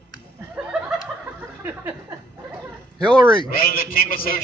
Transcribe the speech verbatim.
Hillary. Run the team association.